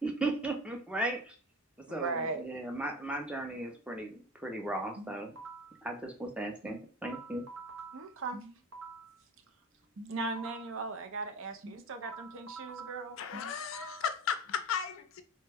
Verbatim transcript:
Right? So right. yeah, my, my journey is pretty pretty raw, so I just was asking. Thank you. Okay. Now, Emmanuel, I gotta ask you, you still got them pink shoes, girl?